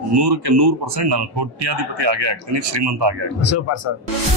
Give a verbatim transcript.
ನೂರಕ್ಕೆ ನೂರು ಪರ್ಸೆಂಟ್ ನಾನು ಕೋಟ್ಯಾಧಿಪತಿ ಆಗೇ ಆಗ್ತೀನಿ, ಶ್ರೀಮಂತ ಆಗೇ ಆಗ್ತೀನಿ. Super sir.